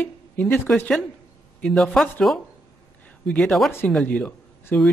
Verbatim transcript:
In this question, in the first row, we get our single zero. So we